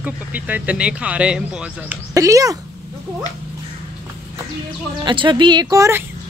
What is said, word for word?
को पपीता इतने खा रहे हैं बहुत ज्यादा। लिया अच्छा अभी एक और है।